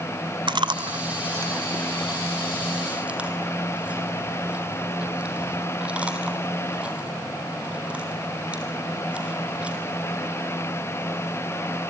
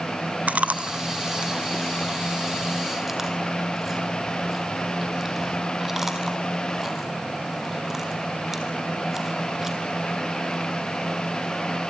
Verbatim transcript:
(no speech)